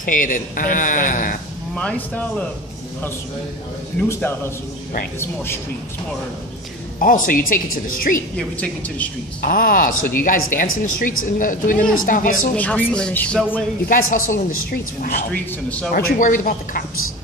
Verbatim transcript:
Hayden. Ah. And, and my style of hustle, new style hustle, right. It's more street. It's more urban. Oh, so you take it to the street? Yeah, we take it to the streets. Ah, so do you guys dance in the streets in the, doing yeah, the new style hustle? They hustle in the streets. Subway. You guys hustle in the streets? Wow. In the streets and the subway. Aren't you worried about the cops?